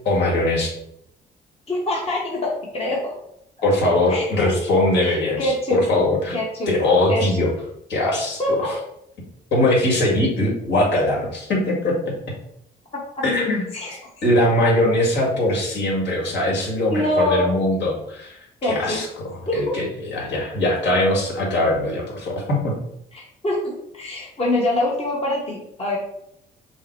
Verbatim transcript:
o mayonesa? Ay, no te creo. Por favor, respóndeme bien. Por Ketchup, favor. Ketchup, Te ketchup. odio. Qué asco. ¿Cómo decís allí? Guacala. La mayonesa por siempre, o sea, es lo mejor del No, mundo. Qué ketchup. asco. Que, que- ya, ya, ya, acabemos, acabemos ya, por favor. Bueno, ya la última para ti. A ver.